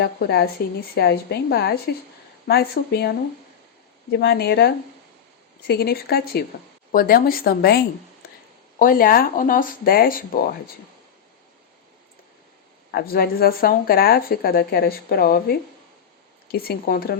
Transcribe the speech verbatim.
acurácia iniciais bem baixas, mas subindo de maneira significativa. Podemos também olhar o nosso dashboard. A visualização gráfica da Keras Prove, que se encontra